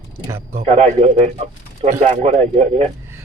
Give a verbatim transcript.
ครับก็ได้เยอะเลยครับส่วนยางก็ได้เยอะเลย